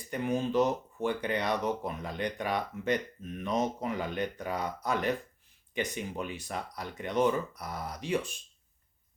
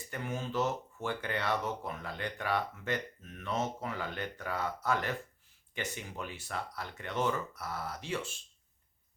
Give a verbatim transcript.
Este mundo fue creado con la letra Bet, no con la letra Aleph, que simboliza al Creador, a Dios.